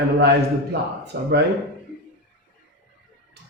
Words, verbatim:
analyze the plots, all right?